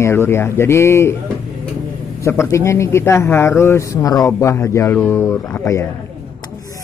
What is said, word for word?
ya lur ya. Jadi sepertinya nih kita harus ngerubah jalur apa ya,